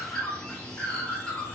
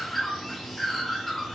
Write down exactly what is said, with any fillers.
(no speech)